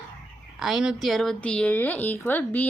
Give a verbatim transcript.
ஐநூற்றி அறுபத்தி ஏழு ஈக்குவல் பி